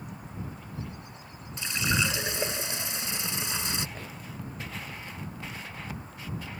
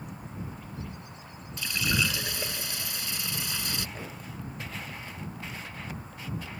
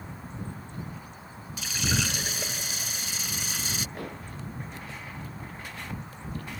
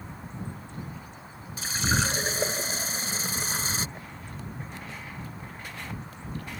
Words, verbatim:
(no speech)